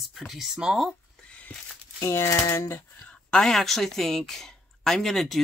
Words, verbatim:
It's pretty small. And I actually think I'm going to do